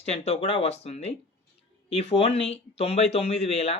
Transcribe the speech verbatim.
టెన్తో కూడా వస్తుంది. ఈ ఫోన్ని తొంభై తొమ్మిది వేల